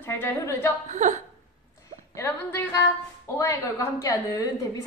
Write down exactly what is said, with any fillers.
잘잘 흐르죠? 여러분들과 오마이걸과 함께하는 데뷔